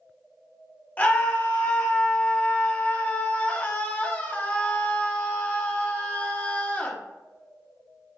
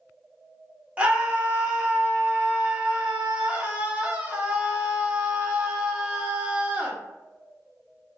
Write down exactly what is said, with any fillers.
Ah!